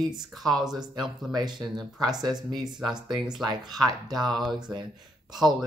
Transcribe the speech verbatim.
meats causes inflammation, and processed meats are things like hot dogs and Polish